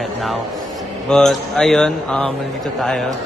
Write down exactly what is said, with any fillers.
now. But ayun, um, nandito tayo.